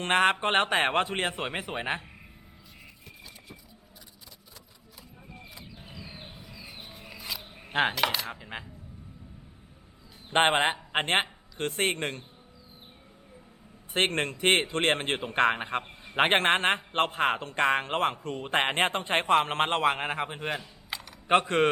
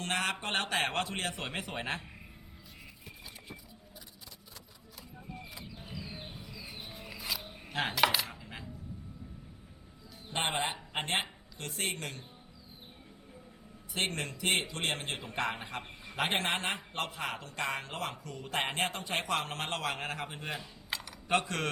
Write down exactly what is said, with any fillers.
นะครับก็แล้วแต่ว่าทุเรียนสวยไม่สวยนะอ่านี่นะครับเห็นไหมได้มาแล้วอันเนี้ยคือซีกหนึ่งซีกหนึ่งที่ทุเรียนมันอยู่ตรงกลางนะครับหลังจากนั้นนะเราผ่าตรงกลางระหว่างพลูแต่อันเนี้ยต้องใช้ความระมัดระวังแล้วนะครับเพื่อนๆก็คือ